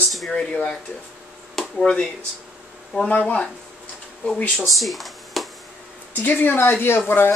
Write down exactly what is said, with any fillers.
to be radioactive, or these, or my wine. But we shall see. To give you an idea of what I